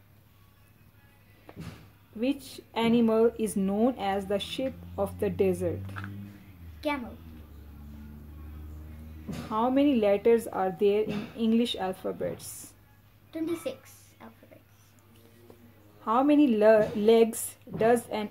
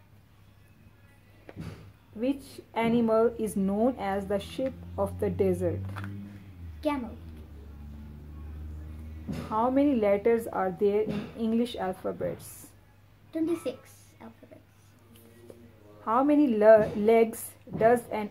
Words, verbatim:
Which animal is known as the sheep of the desert? Camel. How many letters are there in English alphabets? twenty-six alphabets. How many le legs does an